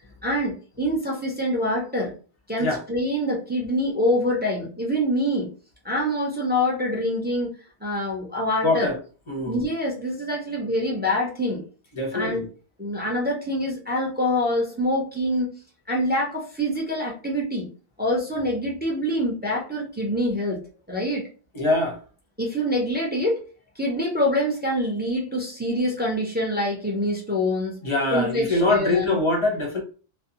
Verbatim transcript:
And insufficient water can Yeah. strain the kidney over time. Even me, I'm also not drinking uh, water. Water. Mm. Yes, this is actually a very bad thing. And Definitely. another thing is alcohol, smoking, and lack of physical activity also negatively impact your kidney health, right? Yeah. If you neglect it, kidney problems can lead to serious condition like kidney stones, Yeah. If you not drink the infection. water, definitely.